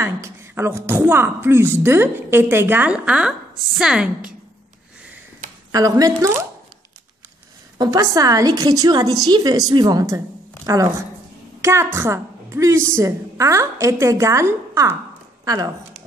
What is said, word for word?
Alors, trois plus deux est égal à cinq. Alors, maintenant, on passe à l'écriture additive suivante. Alors, quatre plus un est égal à. Alors,